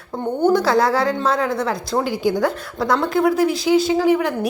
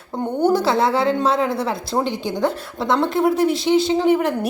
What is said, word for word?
അപ്പോൾ മൂന്ന് കലാകാരന്മാരാണ് ഇത് വരച്ചുകൊണ്ടിരിക്കുന്നത്. അപ്പോൾ നമുക്ക് ഇവിടുത്തെ വിശേഷങ്ങൾ ഇവിടെ